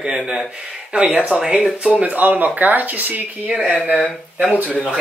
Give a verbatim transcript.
En uh, nou, je hebt al een hele ton met allemaal kaartjes, zie ik hier. En uh, daar moeten we er nog